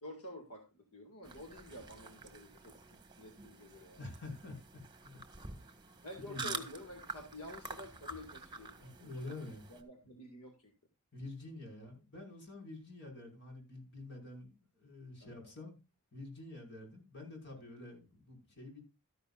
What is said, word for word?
George Orwell farklıdır diyorum ama o değil ya anlamda böyle. Ben George Orwell diyorum ve yanlışsa da kabul etmek istiyorum. Öyle mi? Ben hakkında bilgim yok çünkü. Virginia ya. Ben olsam Virginia derdim. Hani bil, bilmeden e, şey yapsam Virginia derdim. Ben de tabii öyle bu şeyi bir